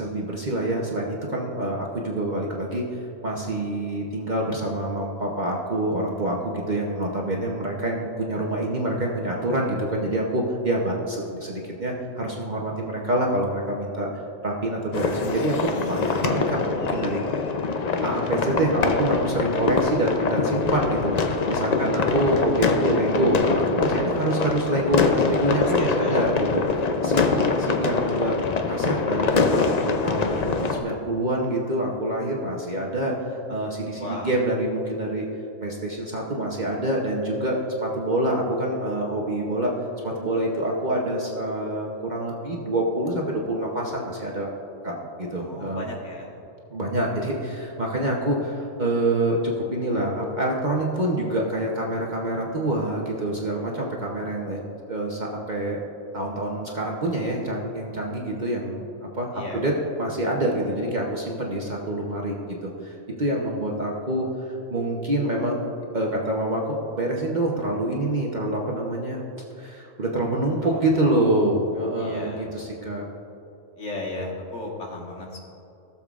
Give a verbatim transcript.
lebih bersih lah ya. Selain itu kan, eee, aku juga balik lagi masih tinggal bersama mama papa aku, orang tua aku gitu yang notabene mereka yang punya rumah ini, mereka yang punya aturan gitu kan. Jadi aku ya ban se sedikitnya harus menghormati mereka lah kalau mereka minta rapiin atau beresin. Jadi aku paling penting kan mungkin dari A sampai Z deh, kalau aku nggak bisa koleksi dan dan simpan gitu. Misalkan aku hobi aku Lego, saya tuh harus harus Lego Legonya sih ada gitu. Sejak sejak aku masih sembilan puluhan gitu, aku lahir masih ada, eee, C D-C D Wah, game dari mungkin dari PlayStation satu masih ada dan juga sepatu bola. Aku kan, eee, hobi bola, sepatu bola itu aku ada s eee, kurang lebih dua puluh sampai dua puluh lima pasang masih ada, Kak, gitu, oh eee banyak ya? banyak. Jadi makanya aku, eee, cukup inilah, e elektronik pun juga kayak kamera-kamera tua gitu segala macam, sampai kamera yang, eee, sampai tahun-tahun sekarang punya ya, can yang canggih gitu yang apa, up to Iya. date masih ada gitu. Jadi kayak aku simpen di satu lemari gitu. Itu yang membuat aku mungkin memang, eee, kata mamaku, "Beresin dong, terlalu ini nih, terlalu apa namanya, udah terlalu menumpuk gitu loh." Heeh, Iya. gitu sih, Kak. Iya iya, aku paham banget sih.